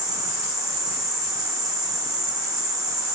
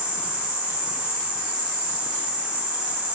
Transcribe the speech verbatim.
(no speech)